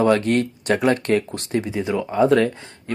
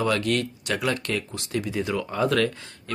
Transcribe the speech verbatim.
ವಾಗಿ ಜಗಳಕ್ಕೆ ಕುಸ್ತಿ ಬಿದ್ದಿದ್ರು. ಆದರೆ